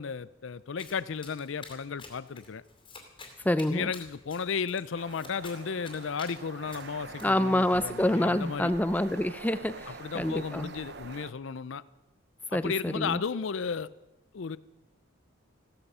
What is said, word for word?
தொலைக்காட்சியில் தான் நிறைய படங்கள் பார்த்துருக்கிறேன். சரிங்க. திரையரங்குக்கு போனதே இல்லைன்னு சொல்ல மாட்டேன். அது வந்து இந்த ஆடிக்கு ஒரு நாள், அமாவாசைக்கு ஒரு நாள், அமாவாசைக்கு ஒரு நாள் அந்த மாதிரி அந்த மாதிரி. அப்படிதான் போக கண்டிப்பா. முடிஞ்சது உண்மையை சொல்லணும்னா. சரி அப்படி இருக்கும்போது சரிங்க. அதுவும் ஒரு ஒரு